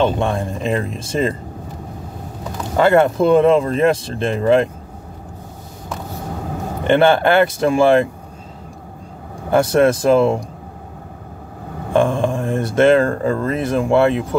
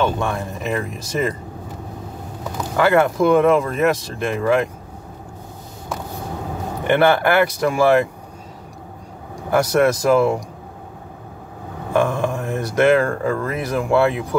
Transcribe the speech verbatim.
outlining areas here. I got pulled over yesterday, right? And I asked him, like, I said, so uh, is there a reason why you put